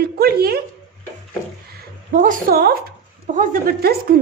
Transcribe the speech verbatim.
बिल्कुल ये बहुत सॉफ्ट, बहुत ज़बरदस्त